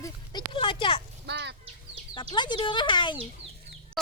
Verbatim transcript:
Tích là chạ. Ba. Tập lấy cho đưa cái hành.